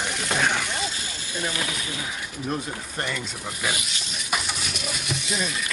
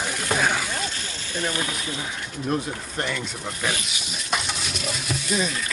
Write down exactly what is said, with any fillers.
And then we're just gonna nose at the fangs of a venomous snake.